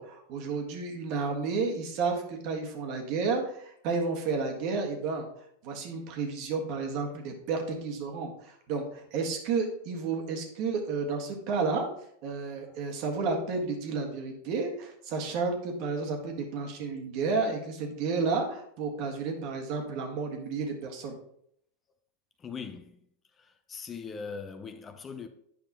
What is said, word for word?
Aujourd'hui, une armée, ils savent que quand ils font la guerre, quand ils vont faire la guerre, eh ben, voici une prévision, par exemple, des pertes qu'ils auront. Donc, est-ce que, il vaut, est-ce que euh, dans ce cas-là, euh, euh, ça vaut la peine de dire la vérité, sachant que, par exemple, ça peut déclencher une guerre et que cette guerre-là peut occasionner, par exemple, la mort de milliers de personnes? Oui, c'est euh, oui, absolument.